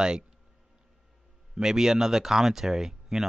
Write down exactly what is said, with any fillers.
like maybe another commentary, you know.